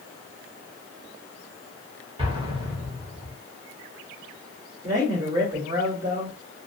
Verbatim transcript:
It ain't in a ripping road though.